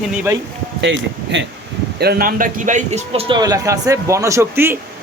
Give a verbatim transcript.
চিনি ভাই, এই যে হ্যাঁ, এর নামটা কি ভাই স্পষ্টভাবে লেখা আছে বনশক্তি